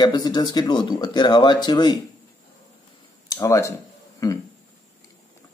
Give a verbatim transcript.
Capacitance કેટલું હતું? અત્યારે હવા જ છે ભાઈ, હવા છે. હમ